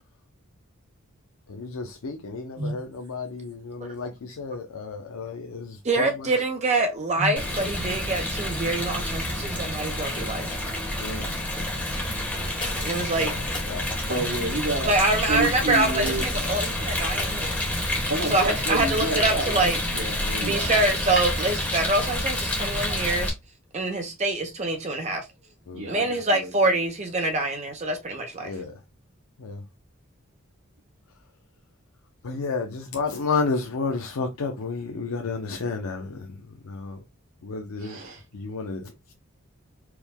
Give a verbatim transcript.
He was just speaking. He never hurt nobody. You know, like, like you said, uh, uh, Derek didn't get life, but he did get two very long sentences and had to go through life. It was like, oh, yeah, got, like I, I remember I was like, this is old. So I had, I had to look it up to like be sure. So his federal sentence is twenty-one years, and his state is twenty-two and a half. Yeah. Man, he's like forties. He's gonna die in there, so that's pretty much life. Yeah. Yeah. But yeah, just bottom line, this world is fucked up. We we gotta understand that. And uh, whether you want to